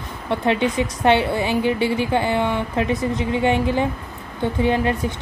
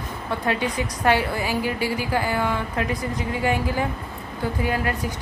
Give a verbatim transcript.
और thirty six side angle degree का thirty six degree का एंगल है तो थ्री हंड्रेड सिक्सटी